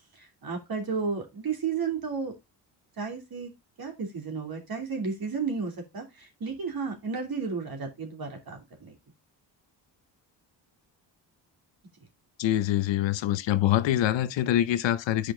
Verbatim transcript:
आपका जो डिसीज़न तो चाय से क्या डिसीज़न होगा? चाय से डिसीज़न नहीं हो सकता, लेकिन हाँ, एनर्जी ज़रूर आ जाती है दोबारा काम करने की। जी। जी, जी, जी, मैं समझ गया। बहुत ही ज़्यादा अच्छे तरीके से आप सारी चीज़